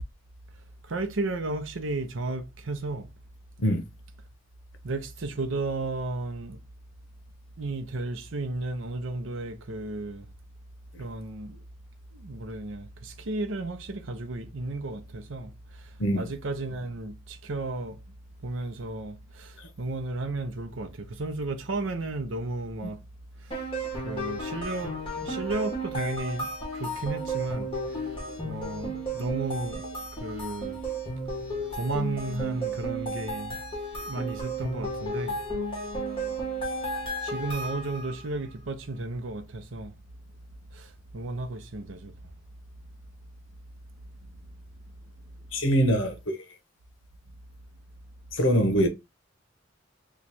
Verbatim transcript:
크라이테리아가 확실히 정확해서 음. 넥스트 조던이 될 수 있는 어느 정도의 그 이런 뭐라 해야 되냐 그 스킬은 확실히 가지고 이- 있는 것 같아서 음. 아직까지는 지켜보면서 응원을 하면 좋을 것 같아요. 그 선수가 처음에는 너무 막 그 실력 실력도 당연히 좋긴 했지만 어 너무 그 거만한 그런 게 많이 있었던 것 같은데 지금은 어느 정도 실력이 뒷받침되는 것 같아서 응원하고 있습니다. 저도. 취미나 그 프로농구에